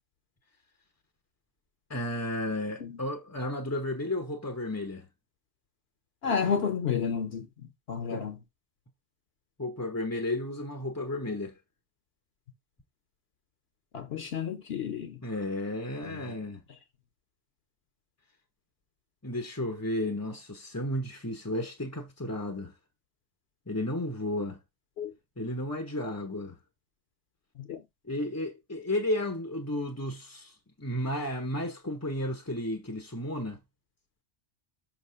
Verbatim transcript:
É, o- armadura vermelha ou roupa vermelha? Ah, é roupa vermelha, no, de forma Rou- geral. Roupa vermelha, ele usa uma roupa vermelha. Tá puxando aqui. É. Deixa eu ver. Nossa, o céu é muito difícil. O Ash tem capturado. Ele não voa. Ele não é de água. E- e- ele é um do- dos ma- mais companheiros que ele, que ele sumona?